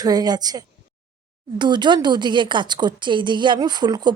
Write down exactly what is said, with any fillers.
হয়ে গেছে। দুজন দুদিকে কাজ করছে। এইদিকে আমি ফুলকপি